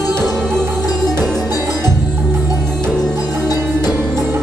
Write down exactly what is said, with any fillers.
(no speech)